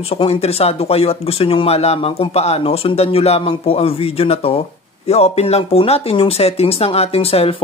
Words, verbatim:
So kung interesado kayo at gusto nyong malaman kung paano, sundan nyo lamang po ang video na to. I-open lang po natin yung settings ng ating cellphone.